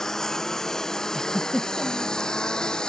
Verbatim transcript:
(no speech)